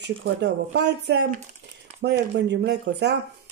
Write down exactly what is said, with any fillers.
przykładowo palcem, bo jak będzie mleko za